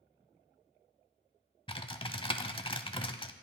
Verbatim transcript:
(no speech)